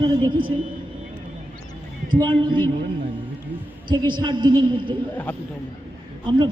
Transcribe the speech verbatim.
আপনারা দেখেছেন চুয়ান্ন দিন থেকে ষাট দিনের মধ্যে আমরা